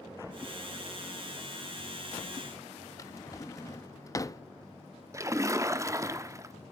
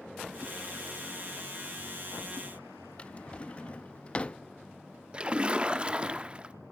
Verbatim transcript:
(no speech)